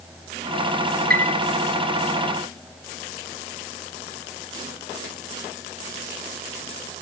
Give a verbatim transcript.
(no speech)